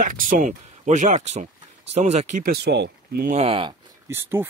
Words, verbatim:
Jackson. Ô Jackson, estamos aqui, pessoal, numa estufa